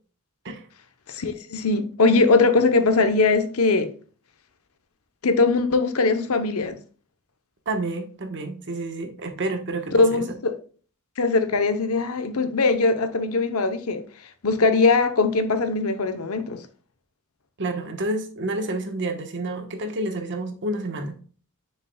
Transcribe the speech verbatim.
Sí, sí, sí. Oye, otra cosa que pasaría es que, que todo el mundo buscaría a sus familias. También, también, sí, sí, sí. Espero, espero que Todo el pase mundo eso. se se acercaría así de, ay, pues ve, yo hasta mí yo misma lo dije, buscaría con quién pasar mis mejores momentos. Claro, entonces no les aviso un día antes, sino, ¿qué tal si les avisamos una semana?